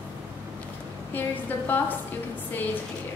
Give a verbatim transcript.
Here is the box, you can see it here.